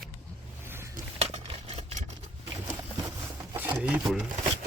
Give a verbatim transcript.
케이블